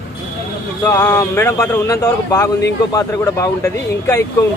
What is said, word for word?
so madam పాత్ర ఉన్నంత వరకు బాగుంది, ఇంకో పాత్ర కూడా బాగుంటుంది, ఇంకా ఎక్కువ